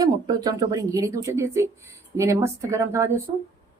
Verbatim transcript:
મોટો ચમચો ભરીને ઘી લીધું છે દેશી. ઘીને મસ્ત ગરમ થવા દેશું.